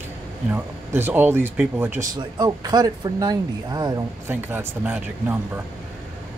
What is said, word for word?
You know, there's all these people that just like, oh, cut it for ninety. I don't think that's the magic number.